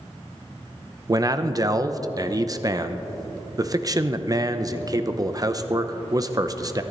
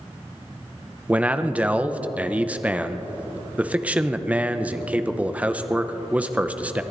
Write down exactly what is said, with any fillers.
When Adam delved and Eve span, the fiction that man is incapable of housework was first established.